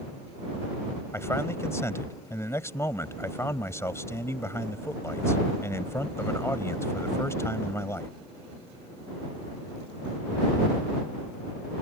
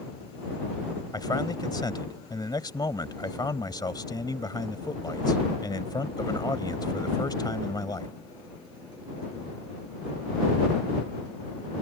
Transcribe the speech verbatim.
I finally consented, and the next moment I found myself standing behind the footlights and in front of an audience for the first time in my life.